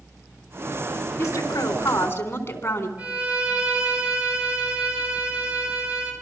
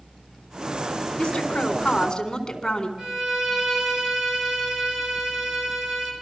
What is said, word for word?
Mister Crow paused and looked at Brownie.